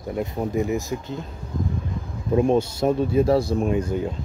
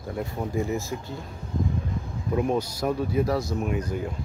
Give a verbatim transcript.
O telefone dele é esse aqui. Promoção do Dia das Mães aí, ó.